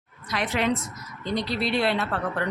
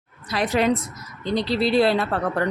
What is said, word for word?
hi friends, இன்றைக்கி video என்ன பார்க்க போகிறோம்